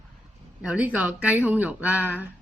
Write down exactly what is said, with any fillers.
有呢個雞胸肉啦。